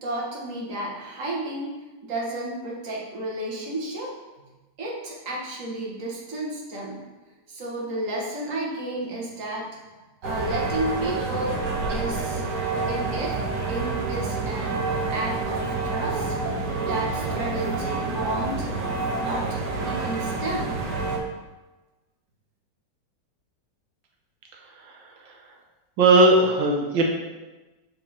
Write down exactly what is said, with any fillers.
taught me that hiding doesn't protect relationship, it actually distances them. So the lesson I gain is that uh, letting people is in it in is an act of trust that strengthens bond, not weakens them. Well, um, you